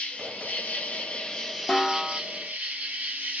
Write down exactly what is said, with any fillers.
(no speech)